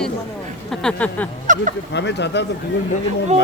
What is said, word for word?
밤에 자다도 그걸 먹으면